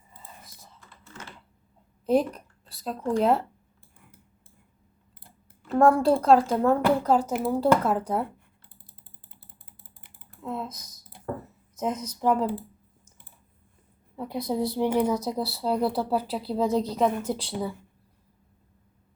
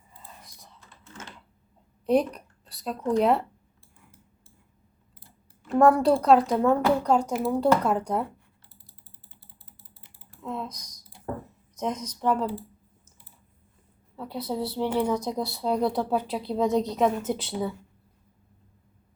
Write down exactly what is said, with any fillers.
Pyk, wskakuję. Mam tą kartę, mam tą kartę, mam tą kartę. Yes. Teraz jest problem. Jak ja sobie zmienię na tego swojego, to patrzcie, jaki będę gigantyczny.